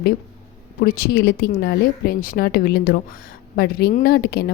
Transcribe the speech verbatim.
அப்படியே பிடிச்சி இழுத்திங்கனாலே ஃப்ரெஞ்ச் நாட்டு விழுந்துடும். பட் ரிங் நாட்டுக்கு என்ன